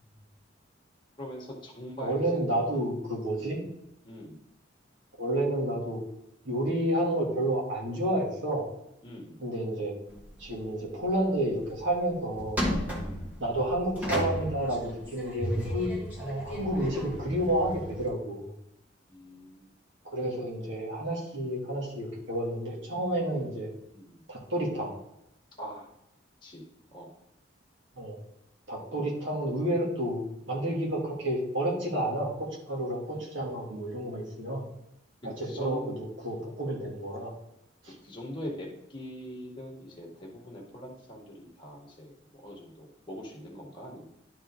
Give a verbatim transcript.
그러면서 정말 원래는 나도 그 뭐지? 음, 원래는 나도 요리하는 걸 별로 안 좋아했어. 음, 근데 이제 지금 이제 폴란드에 이렇게 살면서 나도 한국 사람이다라고 느끼는 게 폴- 어, 한국 음식을 그리워하게 되더라고. 음, 그래서 이제 하나씩 하나씩 이렇게 배웠는데 처음에는 이제 음. 닭도리탕. 아, 그치. 어, 어, 닭도리탕은 의외로 또 만들기가 그렇게 어렵지가 않아. 고춧가루랑 고추장하고 뭐 이런 거만 있으면 그, 야채 그 정, 썰어갖고 넣고 볶으면 되는 거라. 그 정도의 맵기는 이제 대부분의 폴란드 사람들이 다 이제 뭐 어느 정도 먹을 수 있는 건가? 아니면